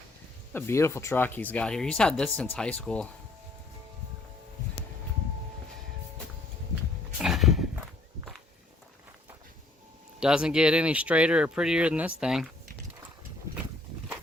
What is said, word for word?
A beautiful truck he's got here. He's had this since high school. Doesn't get any straighter or prettier than this thing.